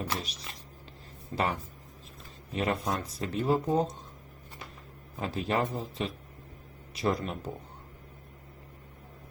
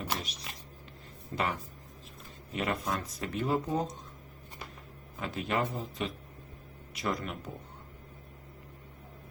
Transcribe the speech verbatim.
Надежде. Да. Єрофант – це білобог, а диявол – це чорнобог.